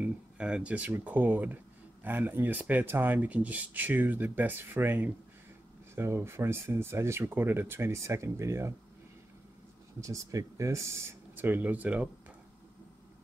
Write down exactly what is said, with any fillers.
uh, just record, and in your spare time you can just choose the best frame. So for instance, I just recorded a twenty second video. Just pick this, so it loads it up.